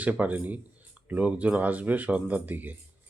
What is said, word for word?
এসে পারেনি, লোকজন আসবে সন্ধ্যার দিকে।